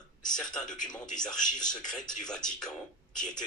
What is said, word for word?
Certains documents des archives secrètes du Vatican, qui étaient